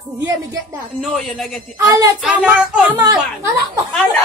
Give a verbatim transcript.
You hear me get that? No, you're not getting it. Alex, I'm a husband.